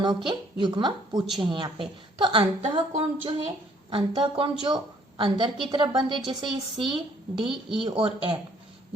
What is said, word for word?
के युग्म पूछे हैं यहाँ पे। तो अंतःकोण जो है, अंतःकोण जो अंदर की तरफ बंधे, जैसे ये सी डी ई और एफ,